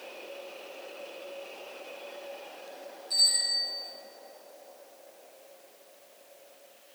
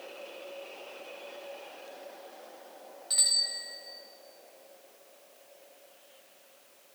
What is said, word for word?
(no speech)